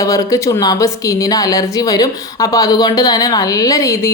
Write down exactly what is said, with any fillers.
അവർക്ക് ചുണ്ണാമ്പ് സ്കിന്നിന് അലർജി വരും. അപ്പോൾ അതുകൊണ്ട് തന്നെ നല്ല രീതിയിൽ